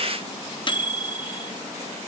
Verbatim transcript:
(no speech)